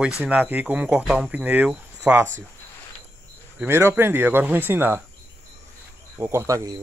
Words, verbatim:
Vou ensinar aqui como cortar um pneu fácil. Primeiro eu aprendi, agora eu vou ensinar. Vou cortar aqui.